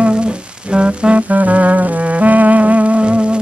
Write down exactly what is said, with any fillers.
(no speech)